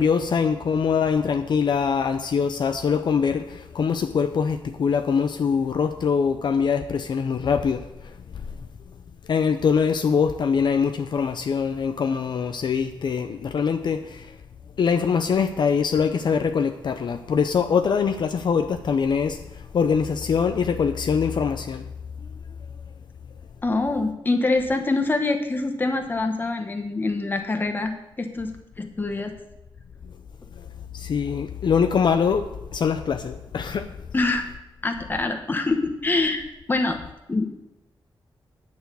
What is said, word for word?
nerviosa, incómoda, intranquila, ansiosa, solo con ver cómo su cuerpo gesticula, cómo su rostro cambia de expresiones muy rápido. En el tono de su voz también hay mucha información, en cómo se viste. Realmente la información está ahí, solo hay que saber recolectarla. Por eso otra de mis clases favoritas también es organización y recolección de información. Oh, interesante, no sabía que esos temas avanzaban en, en la carrera que tú estudias. Sí, lo único malo son las clases. Ah, claro. Bueno,